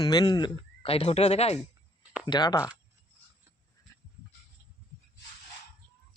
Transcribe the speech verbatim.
main কাই ঠাকুরটা দেখাই data